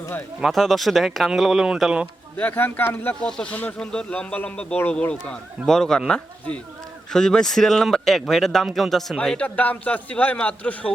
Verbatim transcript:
মাথা দর্শক দেখেন কানগুলো বলেন উল্টানো, দেখেন কানগুলা কত সুন্দর সুন্দর লম্বা লম্বা বড় বড় কান, বড় কান না? জি। সজীব ভাই সিরিয়াল নাম্বার এক ভাই, এটার দাম কেমন চাচ্ছেন ভাই? এটার দাম চাচ্ছি ভাই মাত্র